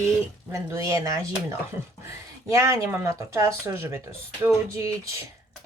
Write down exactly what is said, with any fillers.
i blenduję na zimno. Ja nie mam na to czasu, żeby to studzić.